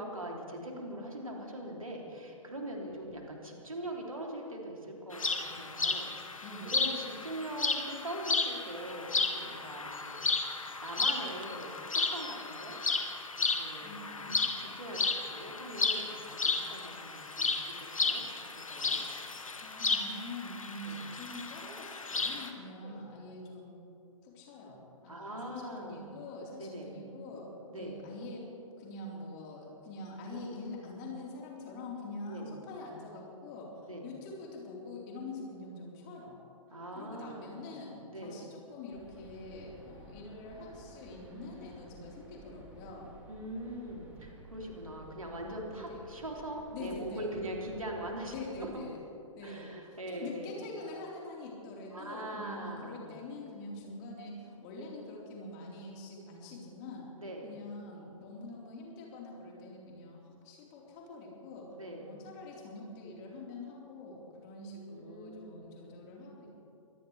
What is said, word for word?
아까 이제 재택근무를 하신다고 하셨는데 그러면은 좀 약간 집중력이 떨어질 때도 있을 것 같아요. 그런 음. 집중력이 떨어졌을 때 뭔가 나만의 습관 같은 거 이렇게 음. 집중할 때 어떻게 가지고 습관 같은 게 있으실까요? 어때요? 음. 집중이 떨어졌을 때는 그냥 아예 좀 푹 쉬어요. 숨쉬 아. 돌리고 살쉬 네네. 돌리고 네 네. 아예 그냥 뭐 그냥 아예 일 안 하는 사람처럼 그냥 네. 소파에 앉아 갖고 네. 유튜브도 보고 이러면서 그냥 좀 쉬어요. 그러고 아. 나면은 다시 네. 쪼끔 이렇게 어 일을 할 수 있는 에너지가 생기더라고요. 음. 그러시구나. 그냥 완전 팍 네네. 쉬어서 내 몸을 네네네. 그냥 긴장 완화시켜서 네네네. 네. 좀 늦게 예. 퇴근을 하는 한이 있더라도 그냥 그럴 아. 때는 그냥 중간에 원래는 그렇게 뭐 많이 쉬 안 쉬지만 네. 그냥 너무너무 힘들거나 그럴 때는 그냥 확 쉬버 켜 버리고 네. 어 차라리 저녁 때 일을 하면 하고 그런 식으로 좀 음. 조절을 하고 있